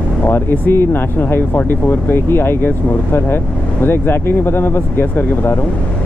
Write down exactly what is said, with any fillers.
और इसी national highway forty four पे ही आई गेस मुरथल है। मुझे एग्जैक्टली नहीं पता, मैं बस गेस करके बता रहा हूँ।